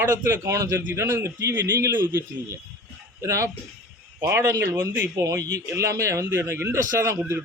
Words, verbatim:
பாடத்தில் கவனம் செலுத்திட்டோன்னா இந்த டிவி நீங்களே ஊக்கி வச்சுருவீங்க. ஏன்னா பாடங்கள் வந்து இப்போ எல்லாமே வந்து எனக்கு இன்ட்ரெஸ்ட்டாக தான் கொடுத்துக்கிட்டு